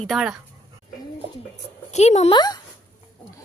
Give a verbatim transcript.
দাঁড়া কি মামা